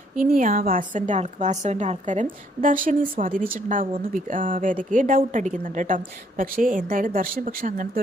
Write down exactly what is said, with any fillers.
ഇനി ആ വാസൻ്റെ ആൾ വാസവൻ്റെ ആൾക്കാരും ദർശനെ സ്വാധീനിച്ചിട്ടുണ്ടാവുമോ എന്ന് വേദയ്ക്ക് ഡൗട്ട് അടിക്കുന്നുണ്ട് കേട്ടോ. പക്ഷേ എന്തായാലും ദർശൻ പക്ഷെ അങ്ങനത്തെ